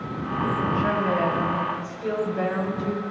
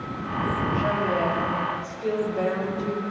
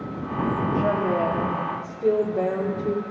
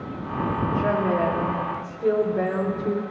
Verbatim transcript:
Jamais, still bound to